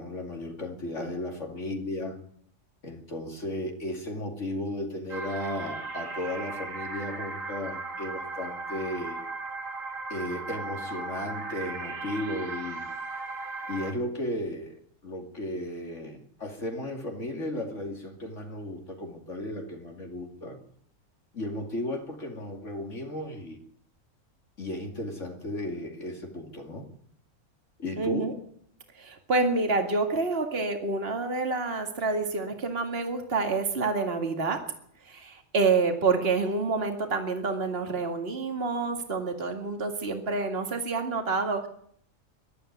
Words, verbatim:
la mayor cantidad de la familia. Entonces ese motivo de tener a, a toda la familia junta es bastante eh, emocionante, emotivo, y, y es lo que, lo que hacemos en familia y la tradición que más nos gusta como tal y la que más me gusta. Y el motivo es porque nos reunimos y, y es interesante de ese punto, ¿no? ¿Y tú? Ujú. Pues mira, yo creo que una de las tradiciones que más me gusta es la de Navidad, eh, porque es un momento también donde nos reunimos, donde todo el mundo siempre, no sé si has notado,